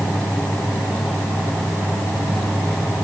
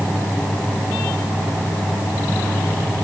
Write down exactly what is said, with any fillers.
(no speech)